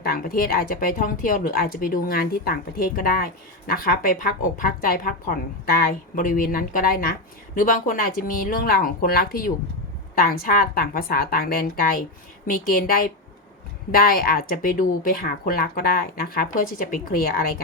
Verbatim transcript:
ต่างประเทศอาจจะไปท่องเที่ยวหรืออาจจะไปดูงานที่ต่างประเทศก็ได้นะคะไปพักอกพักใจพักผ่อนกายบริเวณนั้นก็ได้นะหรือบางคนอาจจะมีเรื่องราวของคนรักที่อยู่ต่างชาติต่างภาษาต่างแดนไกลมีเกณฑ์ได้ได้อาจจะไปดูไปหาคนรักก็ได้นะคะเพื่อที่จะไปเคลียร์อะไรกัน